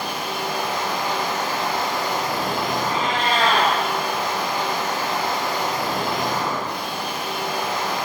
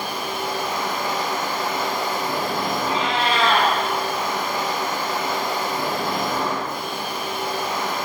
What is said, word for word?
(no speech)